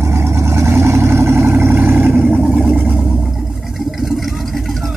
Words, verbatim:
(no speech)